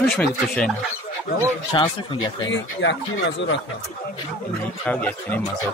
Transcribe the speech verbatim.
Gümüş mü gitti şeyine? Şanslı mı getireyim? Yakayım azor atar. Yakayım azor.